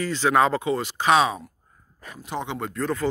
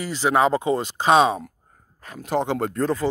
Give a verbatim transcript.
The Navajo is calm. I'm talking about beautiful